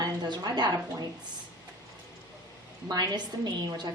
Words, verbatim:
And those are my data points, minus the mean, which I